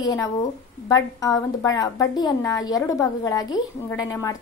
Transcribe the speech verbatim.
ನಾವು ಬಡ್ ಒಂದು ಬಡ್ಡಿಯನ್ನ ಎರಡು ಭಾಗಗಳಾಗಿ ವಿಂಗಡಣೆ ಮಾಡ್ತೀವಿ.